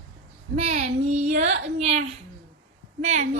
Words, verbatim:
แม่มีเยอะไงแม่มี